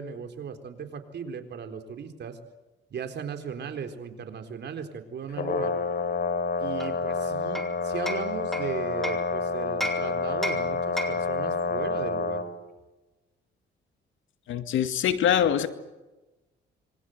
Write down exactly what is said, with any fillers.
negocio bastante factible para los turistas, ya sean nacionales o internacionales que acudan al lugar. Y pues sí, sí hablamos de pues, el traslado de muchas personas fuera del lugar. Sí, sí, claro. O sea,